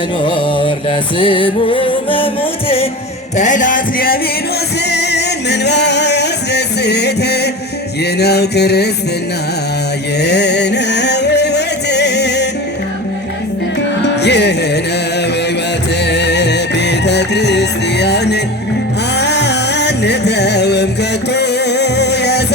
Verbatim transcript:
ኖር ለስሙ መሞት ጠላት ዲያብሎስን መንባ ያስደስት። ይህ ነው ክርስትና ይህ ነው ሕይወት ይህ ነው ሕይወት ቤተ ክርስቲያንን አንተውም ከቶ